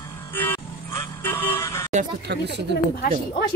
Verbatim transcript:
আস্তে থাকলে সিঁদুর